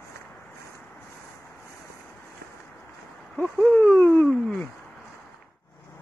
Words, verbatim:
Woohoo!